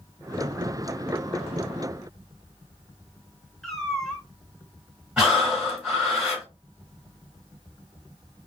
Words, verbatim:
(no speech)